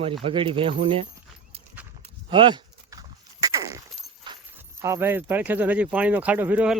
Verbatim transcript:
મારી ભગડી ભેહું ને હા આ ભાઈ પડખે તો નજીક પાણીનો ખાડો ફીરો